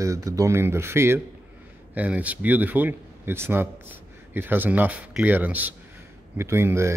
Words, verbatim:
They don't interfere, and it's beautiful. It's not, it has enough clearance between the